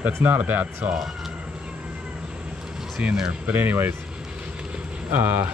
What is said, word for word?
That's not a bad saw. See in there. But anyways, uh,